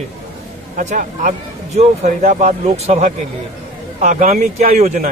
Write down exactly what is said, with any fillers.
अच्छा, अब जो फरीदाबाद लोकसभा के लिए आगामी क्या योजना